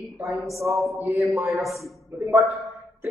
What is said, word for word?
times of A minus C. Nothing but